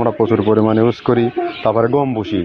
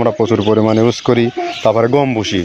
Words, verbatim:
আমরা প্রচুর পরিমাণে ইউজ করি। তারপরে গম ভুসি,